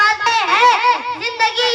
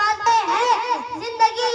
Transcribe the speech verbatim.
मानते हैं जिंदगी